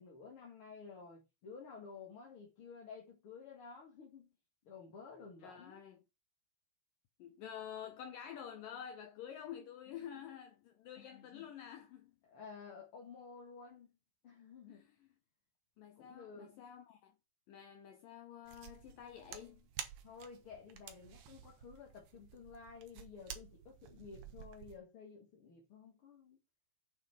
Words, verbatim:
nửa năm nay rồi, đứa nào đồn á thì kêu ra đây tôi cưới đó đó. Đồn vớ đồn vẩn. Ờ, con gái đồn bà ơi, bà cưới ông thì tôi đưa danh tính luôn nè. À, Omo luôn. Mà sao mà sao mà mà mà sao uh, chia tay vậy? Thôi kệ đi bà, đừng nhắc đến quá khứ rồi, tập trung tương lai đi. Bây giờ tôi chỉ có sự nghiệp thôi, giờ xây dựng sự nghiệp không có